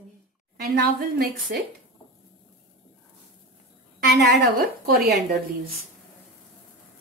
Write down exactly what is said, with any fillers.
And now we'll mix it and add our coriander leaves.